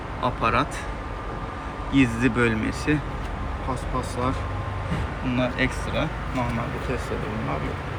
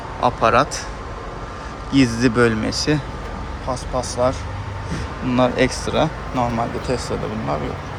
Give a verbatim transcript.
aparat, gizli bölmesi, paspaslar. Bunlar ekstra. Normalde Tesla'da bunlar yok.